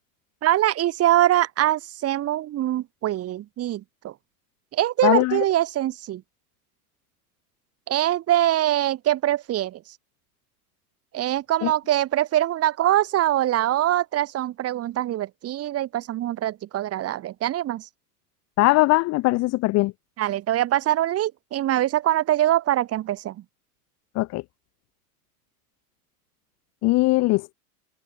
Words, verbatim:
Hola, ¿y si ahora hacemos un jueguito? Es Vale, vale. divertido y es sencillo. Es de ¿qué prefieres? Es Eh, como que prefieres una cosa o la otra, son preguntas divertidas y pasamos un ratico agradable. ¿Te animas? Va, va, va, me parece súper bien. Dale, te voy a pasar un link y me avisa cuando te llegó para que empecemos. Ok, y listo.